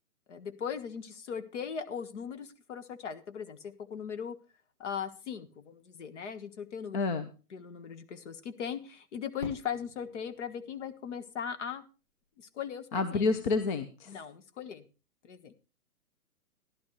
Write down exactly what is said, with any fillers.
Depois a gente sorteia os números que foram sorteados. Então, por exemplo, você ficou com o número, hã, cinco, vamos dizer, né, a gente sorteia o número Hã. pelo número de pessoas que tem, e depois a gente faz um sorteio pra ver quem vai começar a escolher os Abrir os presentes. presentes. Não, escolher presente.